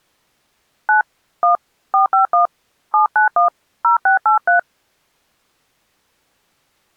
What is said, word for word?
(no speech)